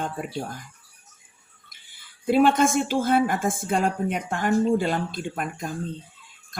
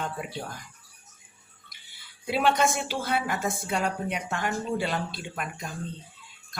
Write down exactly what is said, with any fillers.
Berdoa. Terima kasih Tuhan atas segala penyertaan-Mu dalam kehidupan kami.